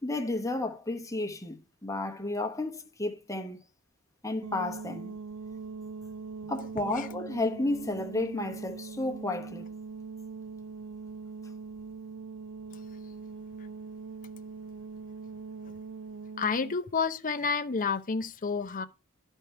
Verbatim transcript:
They deserve appreciation, but we often skip them and pass them. A pause would help me celebrate myself so quietly. I do pause when I am laughing so hard.